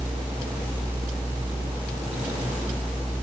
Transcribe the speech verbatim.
(no speech)